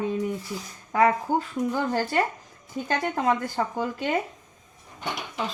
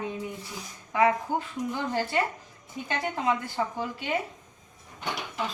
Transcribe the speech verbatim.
নিয়ে নিয়েছি আর খুব সুন্দর হয়েছে। ঠিক আছে, তোমাদের সকলকে